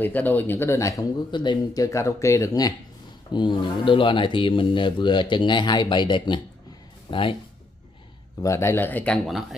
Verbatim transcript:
Vì cái đôi những cái đôi này không có cái đem chơi karaoke được nghe. Ừ, đôi loa này thì mình vừa chừng ngay hai bài đẹp này. Đấy. Và đây là cái căn của nó.